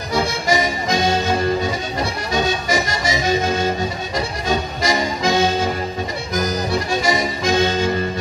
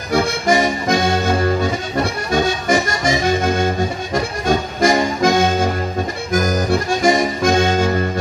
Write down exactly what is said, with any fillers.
(no speech)